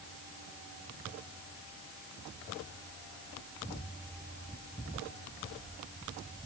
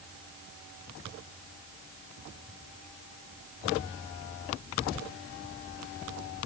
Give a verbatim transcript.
(no speech)